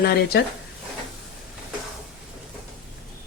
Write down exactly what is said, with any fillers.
याच्यात